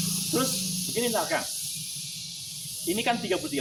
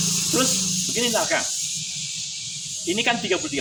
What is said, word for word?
Terus ini misalkan, ini kan tiga puluh tiga